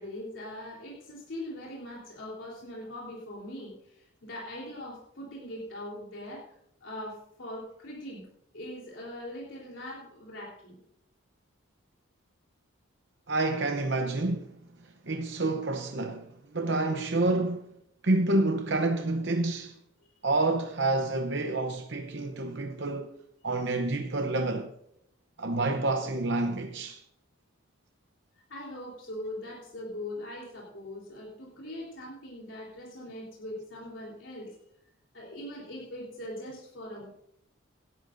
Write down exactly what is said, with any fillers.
It's, uh, it's still very much a personal hobby for me. The idea of putting it out there uh, for critique is a little nerve wracking. I can imagine. It's so personal. But I'm sure people would connect with it. Art has a way of speaking to people on a deeper level, a bypassing language. I hope so. That's the goal, I suppose, uh, to create something that resonates with someone else, uh, even if it's uh, just for a